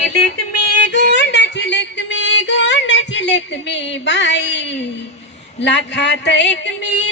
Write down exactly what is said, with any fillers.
लेक में गोंडाची लेक में गोंडाची लेक में बाई लाखात एक मी